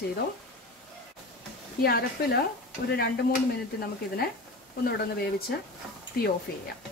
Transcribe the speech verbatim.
ചെയ്തോ. ഈ അരപ്പിൽ ഒരു രണ്ട് മൂന്ന് മിനിറ്റ് നമുക്കിതിനെ ഒന്നുകൂടെ ഒന്ന് വേവിച്ച് തീ ഓഫ് ചെയ്യാം.